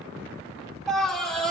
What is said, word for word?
(no speech)